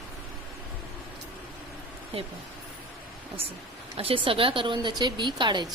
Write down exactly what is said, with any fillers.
हे पहा असं असे सगळ्या करवंदाचे बी काढायचे.